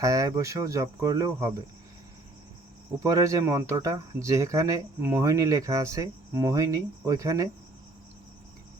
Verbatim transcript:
ছায়ায় বসেও জপ করলেও হবে। উপরে যে মন্ত্রটা, যেখানে মোহিনী লেখা আছে মোহিনী, ওইখানে